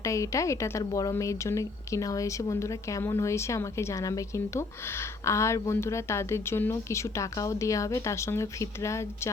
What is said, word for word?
এটা এটা তার বড় মেয়ের জন্য কিনা হয়েছে। বন্ধুরা কেমন হয়েছে আমাকে জানাবে কিন্তু। আর বন্ধুরা তাদের জন্য কিছু টাকাও দেওয়া হবে, তার সঙ্গে ফিতরা